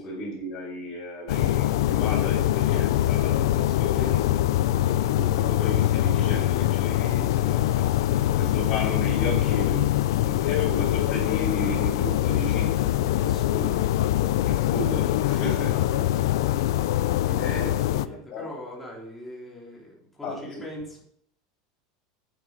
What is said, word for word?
quindi dai, dai guarda l'esperienza, la come mi stavi dicendo che c'è questo faro negli occhi è una sorta di trucco di cinta eh, però dai, quando ci ripensi